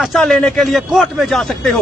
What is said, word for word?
पैसा लेने के लिए कोर्ट में जा सकते हो।